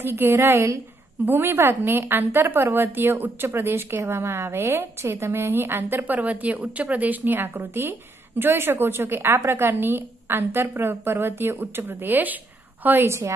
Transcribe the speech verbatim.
થી ઘેરાયેલ ભૂમિભાગને આંતરપર્વતીય ઉચ્ચ પ્રદેશ કહેવામાં આવે છે. તમે અહીં આંતરપર્વતીય ઉચ્ચ પ્રદેશની આકૃતિ જોઈ શકો છો કે આ પ્રકારની આંતરપર્વતીય ઉચ્ચ પ્રદેશ હોય છે.